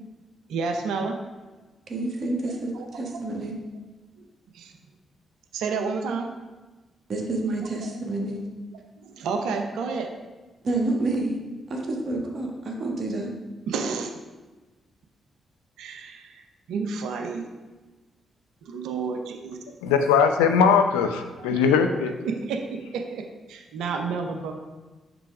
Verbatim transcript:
Yes, Mama. Can you think this is my testimony? Say that one more time. This is my testimony. Okay, go ahead. No, not me. I've just woke up. I can't do that. You funny. Lord Jesus. That's why I said Marcus, because you heard it. Not Melvin, bro.